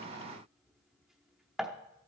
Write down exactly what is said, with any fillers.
(no speech)